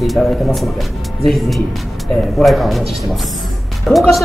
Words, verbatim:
いただいてますので、ぜひぜひ、えー、ご来館お待ちしてます。